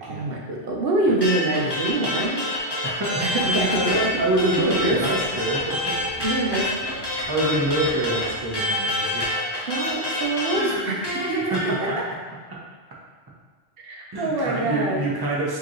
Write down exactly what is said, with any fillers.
And I'm like, when were you being a magazine, right? I was in military high school. I was in military high school. Oh, so oh my God. You, you kind of